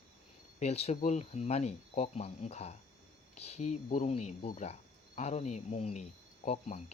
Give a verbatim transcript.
बेलसेबुल होनमानि ककमां ओंखा खि बुरुंनि बुग्रा आर'नि मुंनि ककमां